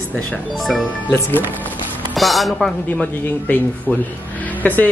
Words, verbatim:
na siya. So, let's go. Paano kang hindi magiging thankful? Kasi